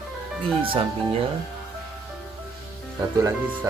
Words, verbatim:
di sampingnya satu lagi